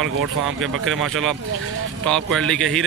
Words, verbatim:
goat farm के बकरे माशाल्लाह टॉप क्वालिटी के हीरे